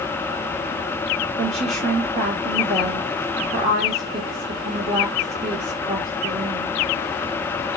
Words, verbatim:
Then she shrank back in the bed, her eyes fixed upon the black space across the room.